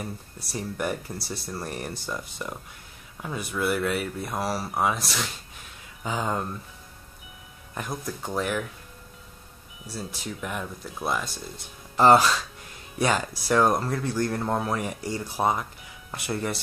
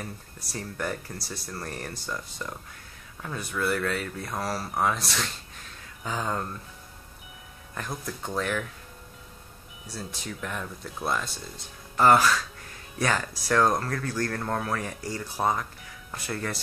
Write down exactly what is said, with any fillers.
in the same bed consistently and stuff, so I'm just really ready to be home, honestly. um, I hope the glare isn't too bad with the glasses. Uh, yeah, so I'm going to be leaving tomorrow morning at eight o'clock. I'll show you guys